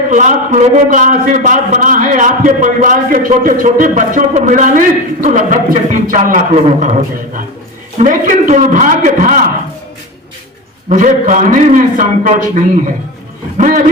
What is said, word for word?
एक लाख लोगों का आशीर्वाद बना है, आपके परिवार के छोटे छोटे बच्चों को मिला ले तो लगभग तीन चार लाख लोगों का हो जाएगा। लेकिन दुर्भाग्य था, मुझे कहने में संकोच नहीं है, मैं अभी